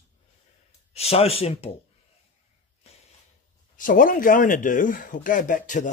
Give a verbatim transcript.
So simple. So what I'm going to do, we'll go back to the